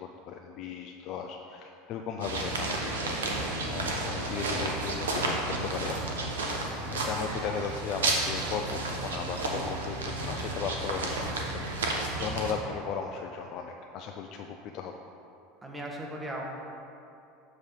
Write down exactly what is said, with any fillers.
করতে পারেন বিশ, দশ এরকম ভাবে আ ধীরে, ধীরে করতে পারেন। তার মধ্যে দেখা যাচ্ছে যে আমার যে কর্মক্ষমতা বা কর্মপরিকল্পনা সেটা বাস্তবায়ন করা যাবে। ধন্যবাদ আপনাকে পরামর্শের জন্য অনেক। আশা করছি উপকৃত হব। আমি আশা করি আম